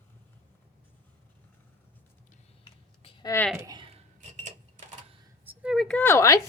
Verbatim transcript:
Okay. So there we go. I